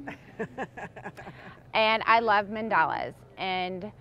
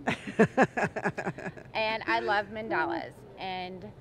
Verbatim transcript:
And I love mandalas. And